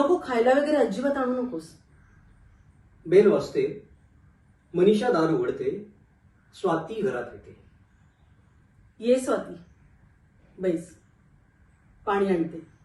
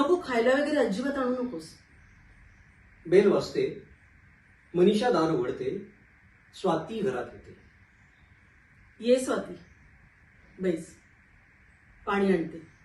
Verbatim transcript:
नको, खायला वगैरे अजिबात आणू नकोस. बेल वाजते, मनीषा दार उघडते, स्वाती घरात येते. ये स्वाती, बैस, पाणी आणते.